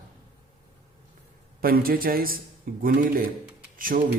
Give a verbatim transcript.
पंचेचाळीस गुणिले चोवीस